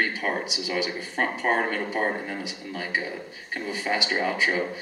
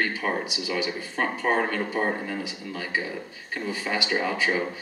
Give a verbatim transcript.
three parts. There's always like a front part, a middle part, and then a, and like a kind of a faster outro.